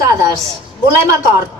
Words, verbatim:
Diputades, volem acord.